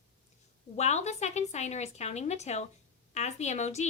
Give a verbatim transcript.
While the second signer is counting the till, as the M O D,